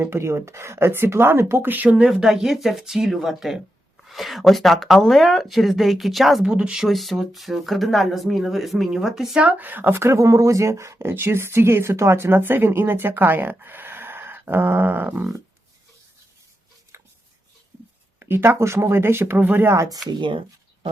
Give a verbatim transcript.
період. Ці плани поки що не вдається втілювати. Ось так, але через деякий час будуть щось от кардинально змінюватися в Кривому Розі, чи з цієї ситуації на це він і натякає. І також мова йде ще про варіації